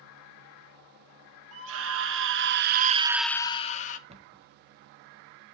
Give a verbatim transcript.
(no speech)